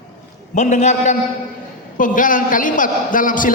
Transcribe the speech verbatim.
mendengarkan penggalan kalimat dalam sila